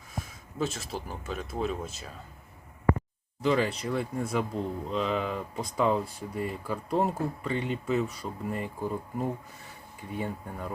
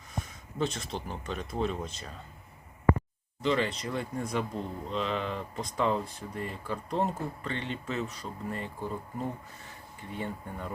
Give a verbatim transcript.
до частотного перетворювача. До речі, ледь не забув, поставив сюди картонку, приліпив, щоб не коротнув, клієнт не народ.